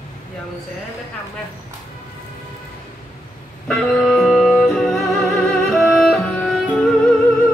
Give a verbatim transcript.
Giờ mình sẽ test âm ha.